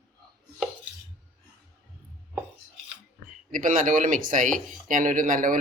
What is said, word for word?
ഇതിപ്പോൾ നല്ലപോലെ മിക്സായി. ഞാനൊരു നല്ലപോലെ